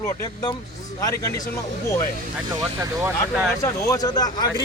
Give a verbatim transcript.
Plot એકદમ સારી કન્ડિશનમાં ઊભો હોય. આટલો વરસાદ હોવા છતાં આ